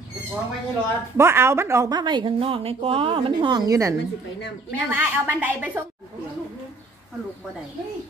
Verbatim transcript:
บ่เอามันออกมาไว้ข้างนอกนี่ก็มันห้องอยู่นั่นแม่ว่าเอาบันไดไปส่งเอาลูกบ่ได้